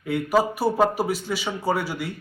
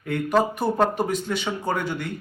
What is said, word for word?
এই তথ্য উপাত্ত বিশ্লেষণ করে যদি